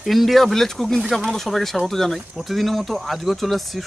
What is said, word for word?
India village cooking থেকে আপনাদের সবাইকে স্বাগত জানাই। প্রতিদিনের মতো আজকেও চলে এসেছি